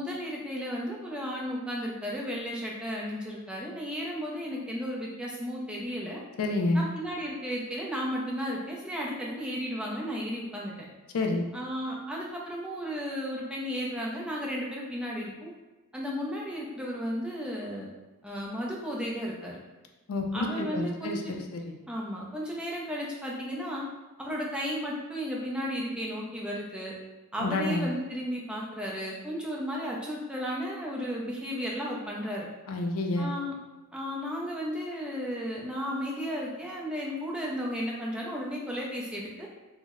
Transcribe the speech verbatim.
முதல் இருக்கையில வந்து ஒரு ஆண் உட்கார்ந்திருக்காரு. வெள்ளை ஷர்ட் அணிஞ்சிருக்காரு. நான் ஏறும்போது எனக்கு எந்த ஒரு வித்தியாசமும் தெரியல. சரிங்க. நான் பின்னாடி இருக்க இருக்கையில நான் மட்டும் தான் இருக்கேன். சரி அடுத்தடுத்து ஏறிடுவாங்க. நான் ஏறி உட்கார்ந்துட்டேன். சரி. ஆ அதுக்கப்புறமும் ஒரு ஒரு பெண் ஏறுறாங்க. நாங்க ரெண்டு பேரும் பின்னாடி இருக்கோம். அந்த முன்னாடி இருக்கிறவர் வந்து அ மது போதையில இருக்காரு. ஓ! அவர் புரியுது. வந்து சரி, கொஞ்சம் சரி, சரி. ஆமா. கொஞ்ச நேரம் கழிச்சு பார்த்தீங்கன்னா, அவரோட கை மட்டும் எங்க பின்னாடி இருக்கைய நோக்கி வருது. அவரே அடடா! வந்து திரும்பி பார்க்குறாரு. கொஞ்சம் ஒரு மாரி அச்சுறுத்தலான ஒரு பிஹேவியர்லாம் அவர் பண்றாரு. ஐய்யய்ய! ஆ, ஆ நாங்க வந்து நான் அமைதியா இருக்கேன். அந்த என் கூட இருந்தவங்க என்ன பண்றாங்க, உடனே தொலைபேசி எடுத்து